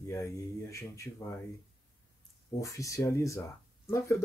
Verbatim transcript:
E aí a gente vai oficializar. Na verdade,